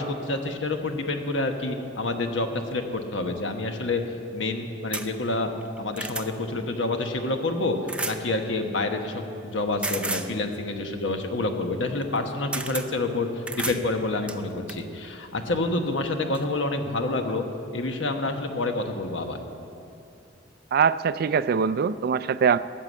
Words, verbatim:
করতে চাচ্ছে সেটার উপর ডিপেন্ড করে আর কি আমাদের জবটা সিলেক্ট করতে হবে, যে আমি আসলে মেইন মানে যেগুলো আমাদের সমাজে প্রচলিত জব আছে সেগুলো করব, নাকি আর কি বাইরে যেসব জব আছে মানে ফ্রিল্যান্সিংয়ের যেসব জব আছে ওগুলো করবো। এটা আসলে পার্সোনাল ডিফারেন্সের উপর ডিপেন্ড করে বলে আমি মনে করছি। আচ্ছা বন্ধু, তোমার সাথে কথা বলে অনেক ভালো লাগলো। এই বিষয়ে আমরা আসলে পরে কথা বলবো আবার। আচ্ছা ঠিক আছে বন্ধু, তোমার সাথে